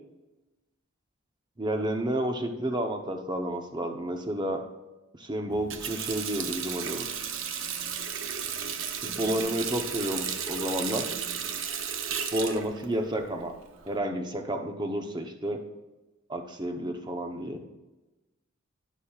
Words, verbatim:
diğerlerine o şekilde de avantaj sağlaması lazım. Mesela Hüseyin Bolt için şey diyordu bizim hocamız. Futbol oynamayı çok seviyormuş o zamanlar. Futbol oynaması yasak ama. Herhangi bir sakatlık olursa işte akseyebilir falan diye.